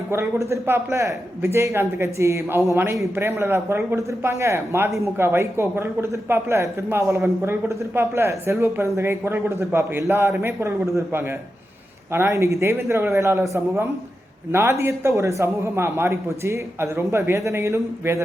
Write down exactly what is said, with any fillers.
குரல் கொடுத்திருப்பாப்ல, விஜயகாந்த் கட்சி அவங்க மனைவி பிரேமலதா குரல் கொடுத்திருப்பாங்க, மதிமுக வைகோ குரல் கொடுத்திருப்பாப்ல, திருமாவளவன் குரல் கொடுத்திருப்பாப்ல, செல்வ பெருந்தகை குரல் கொடுத்திருப்பாப்ல, எல்லாருமே குரல் கொடுத்திருப்பாங்க. ஆனால் இன்னைக்கு தேவேந்திர வேளாளர் சமூகம் நாதியத்த ஒரு சமூகமாக மாறிப்போச்சு. அது ரொம்ப வேதனையிலும் வேதனை.